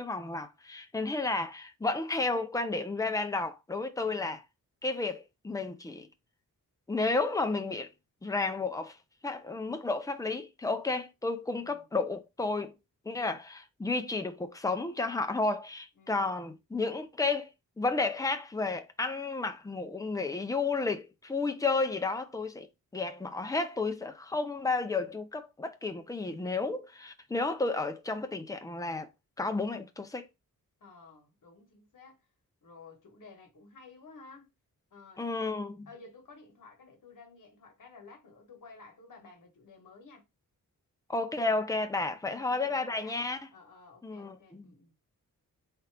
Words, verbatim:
vòng lặp. Nên thế là vẫn theo quan điểm về ban đầu, đối với tôi là cái việc mình chỉ, nếu mà mình bị ràng buộc ở pháp, mức độ pháp lý thì ok, tôi cung cấp đủ, tôi nghĩa là duy trì được cuộc sống cho họ thôi. Còn những cái vấn đề khác về ăn mặc, ngủ nghỉ, du lịch, vui chơi gì đó tôi sẽ gạt bỏ hết. Tôi sẽ không bao giờ chu cấp bất kỳ một cái gì nếu nếu tôi ở trong cái tình trạng là có bố mẹ toxic. Ờ, đúng chính xác. Rồi chủ đề này cũng hay quá ha. Ờ, ừ. Ờ, giờ tôi có điện thoại, cái để tôi đang nghe điện thoại, cái là lát nữa tôi quay lại tôi bà bàn về chủ đề mới nha. Ok ok bà, vậy thôi, bye bye bà nha. Ờ, ờ, ok, ừ. ok.